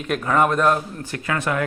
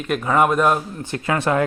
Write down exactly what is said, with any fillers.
કે ઘણા બધા શિક્ષણ સહાયક